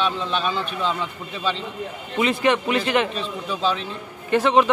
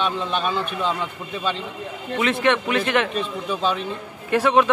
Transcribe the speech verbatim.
আমরা লাগানো ছিল, আমরা করতে পারিনি। পুলিশকে পুলিশকে কেস করতেও পারিনি, কেসও করতে